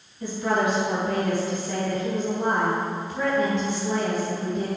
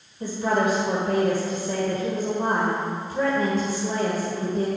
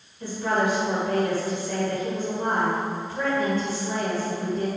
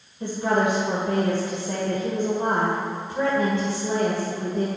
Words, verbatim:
His brothers forbade us to say that he was alive, threatening to slay us if we did.